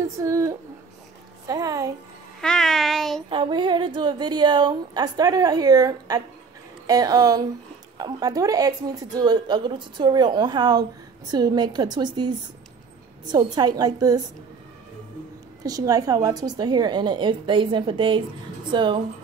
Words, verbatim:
YouTube. Say hi. Hi. Hi. We're here to do a video. I started her here, I, and um, my daughter asked me to do a, a little tutorial on how to make her twisties so tight like this, because she like how I twist her hair and it stays in for days. So